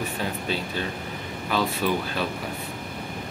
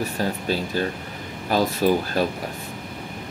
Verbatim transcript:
Resistance painter also help us.